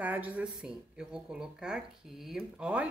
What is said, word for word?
assim. Eu vou colocar aqui, olha